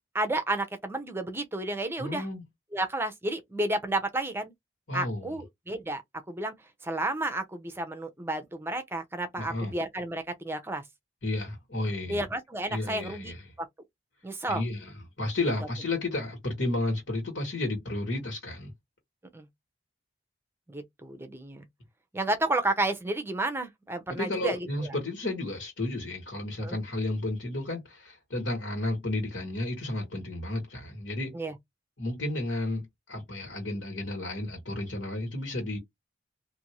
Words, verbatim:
Ada anaknya temen juga begitu, dia nggak ini, ya udah Mmm. tinggal kelas. Jadi beda pendapat lagi kan. Aku Oh. beda, aku bilang, "Selama aku bisa menu bantu mereka, kenapa aku Heeh. biarkan mereka tinggal kelas?" Iya, oh iya. Tinggal kelas tuh nggak enak, Iya saya iya yang rugi iya. waktu, nyesel, Iya, pastilah gitu aku. pastilah kita pertimbangan seperti itu pasti jadi prioritas kan. Mhm. Gitu jadinya. Ya nggak tahu kalau Kakaknya sendiri gimana? Eee, Tapi pernah juga kalau gitu yang nggak? seperti itu saya juga setuju sih, kalau misalkan Heeh. hal yang penting itu kan tentang anak, pendidikannya itu sangat penting banget kan. Jadi Iya. mungkin dengan apa ya, agenda-agenda lain atau rencana lain itu bisa di